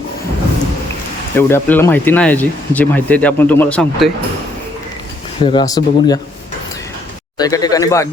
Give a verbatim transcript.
एवढी आपल्याला माहिती नाही याची, जी माहिती आहे ती आपण तुम्हाला सांगतोय. सगळं असं बघून घ्या. एका ठिकाणी बाग